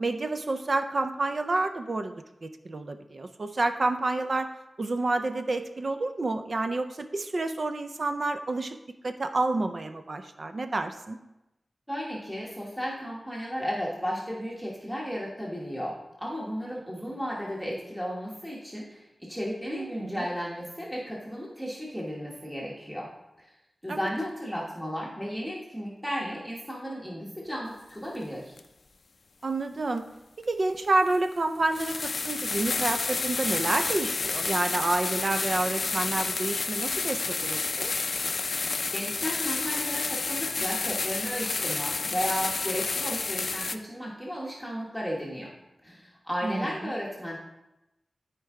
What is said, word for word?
Medya ve sosyal kampanyalar da bu arada çok etkili olabiliyor. Sosyal kampanyalar uzun vadede de etkili olur mu? Yani yoksa bir süre sonra insanlar alışıp dikkate almamaya mı başlar? Ne dersin? Şöyle ki, sosyal kampanyalar evet başta büyük etkiler yaratabiliyor. Ama bunların uzun vadede de etkili olması için içeriklerin güncellenmesi ve katılımın teşvik edilmesi gerekiyor. Düzenli Evet. hatırlatmalar ve yeni etkinliklerle insanların ilgisi canlı tutulabilir. Anladım. Peki gençler böyle kampanyalara katılınca günlük hayatlarında neler değişiyor? Yani aileler veya öğretmenler bu değişime nasıl destek olabilir? Gençler kampanyalara katıldıkça setlerini ayıştırmak veya gereksiz alışverişten kaçınmak gibi alışkanlıklar ediniyor. Hı Aileler hı. ve öğretmen